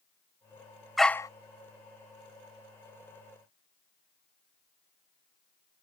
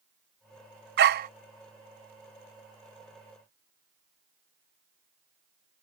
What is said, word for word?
(no speech)